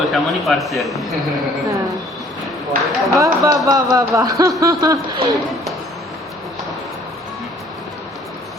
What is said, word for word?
তেমনই পারছে আর কি। বাহ বাহ বাহ বাহ বাহ।